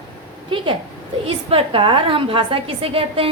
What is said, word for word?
ठीक है। तो इस प्रकार हम भाषा किसे कहते हैं?